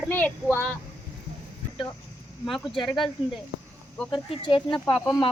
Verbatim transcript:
ఎక్కువ మాకు జరగాల్సిందే. ఒకరికి చేసిన పాపం